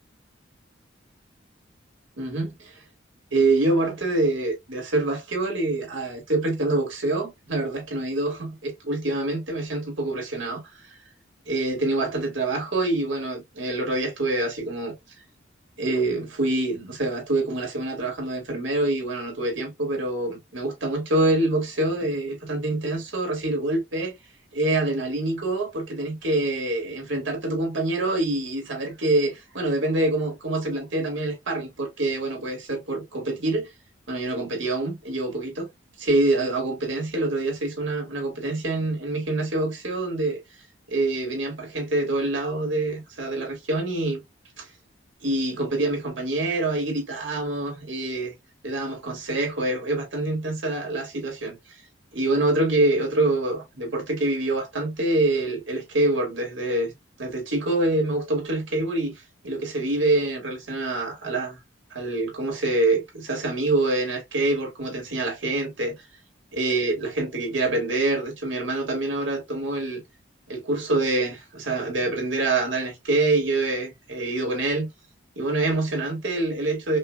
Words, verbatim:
Ujú. Eh, yo aparte de, de hacer básquetbol y ah, estoy practicando boxeo, la verdad es que no he ido est- últimamente, me siento un poco presionado. Eh, he tenido bastante trabajo y bueno, el otro día estuve así como, eh, fui, no sé, estuve como la semana trabajando de enfermero y bueno, no tuve tiempo, pero me gusta mucho el boxeo, eh, es bastante intenso, recibir golpes, es adrenalínico porque tenés que enfrentarte a tu compañero y saber que, bueno, depende de cómo, cómo se plantee también el sparring, porque bueno, puede ser por competir, bueno, yo no competí aún, llevo poquito. Sí, hago competencia, el otro día se hizo una, una competencia en, en mi gimnasio de boxeo donde eh, venían pa- gente de todo el lado de, o sea, de la región y y competían mis compañeros, ahí gritábamos, eh, le dábamos consejos, es, es bastante intensa la, la situación. Y bueno, otro, que, otro deporte que vivió bastante, el, el skateboard. Desde, desde chico eh, me gustó mucho el skateboard y, y lo que se vive en relación a, a la, al cómo se, se hace amigo en el skateboard, cómo te enseña la gente, eh, la gente que quiere aprender. De hecho, mi hermano también ahora tomó el, el curso de, o sea, de aprender a andar en skate, yo he, he ido con él. Y bueno, es emocionante el, el hecho de